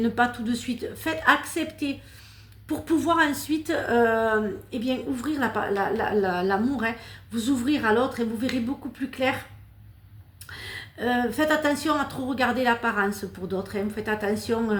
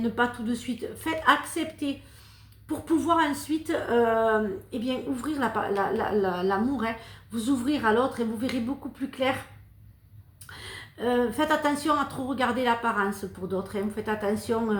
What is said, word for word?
ne pas tout de suite. Faites accepter pour pouvoir ensuite euh, eh bien, ouvrir l'amour, la, la, la, la, hein, vous ouvrir à l'autre et vous verrez beaucoup plus clair. Euh, faites attention à trop regarder l'apparence pour d'autres. Hein. Faites attention